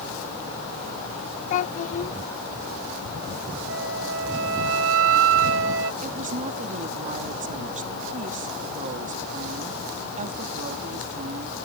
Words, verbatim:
It was not the way of wild so much the kiss rose green as the